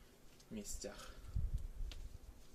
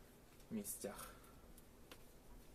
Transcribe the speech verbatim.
місцях.